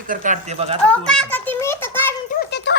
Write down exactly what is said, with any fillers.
काढते बघा आता.